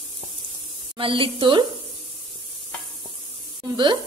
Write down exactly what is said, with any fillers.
மல்லித்தூள், சோம்பு,